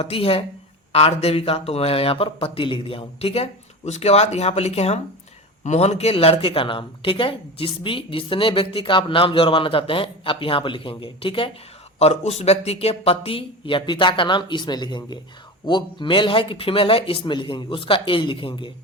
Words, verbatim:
पति है आर्थ देवी का, तो मैं यहाँ पर पति लिख दिया हूँ। ठीक है, उसके बाद यहाँ पर लिखे हम मोहन के लड़के का नाम। ठीक है, जिस भी जितने व्यक्ति का आप नाम जोड़वाना चाहते हैं आप यहाँ पर लिखेंगे। ठीक है, और उस व्यक्ति के पति या पिता का नाम इसमें लिखेंगे। वो मेल है कि फीमेल है इसमें लिखेंगे, उसका एज लिखेंगे।